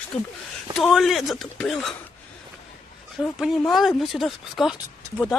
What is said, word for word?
Чтобы туалет затопило. Чтобы вы понимали, мы сюда спускались, тут вода